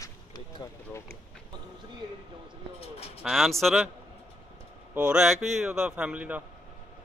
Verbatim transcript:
Answer ਹੋਰ ਹੈ ਕੋਈ ਉਹਦਾ ਫੈਮਿਲੀ ਦਾ?